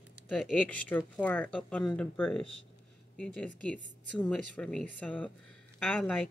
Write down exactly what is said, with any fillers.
the extra part up under the brush. It just gets too much for me, so I like